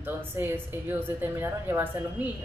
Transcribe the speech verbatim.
Entonces ellos determinaron llevarse a los niños.